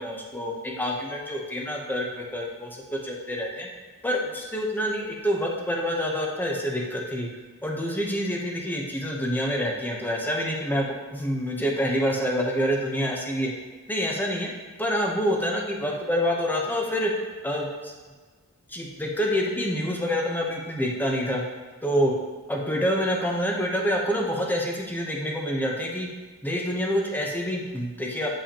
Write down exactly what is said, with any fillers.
उसको एक आर्ग्यूमेंट जो होती है ना, तर्क-वितर्क वो सब तो चलते रहते हैं। पर उससे उतना नहीं, एक तो वक़्त बर्बाद ज़्यादा होता है, इससे दिक्कत थी। और दूसरी चीज़ ये थी, देखिए चीज़ें तो दुनिया में रहती हैं, तो ऐसा भी नहीं कि मैं मुझे पहली बार ऐसा लगा था कि अरे दुनिया ऐसी भी है। नहीं, ऐसा नहीं है। पर हाँ, वो होता है ना कि वक़्त बर्बाद हो रहा था और फिर अ, ची दिक्कत ये थी कि न्यूज़ वगैरह तो मैं अभी इतनी देखता नहीं था। तो अब ट्विटर में मेरा अकाउंट है, ट्विटर पे आपको ना बहुत ऐसी-ऐसी चीज़ें देखने को मिल जाती हैं कि देश दुनिया में कुछ ऐसे भी देखिए आप